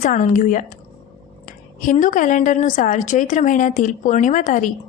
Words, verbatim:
जाणून घेऊयात. हिंदू कॅलेंडरनुसार चैत्र महिन्यातील पौर्णिमा तारीख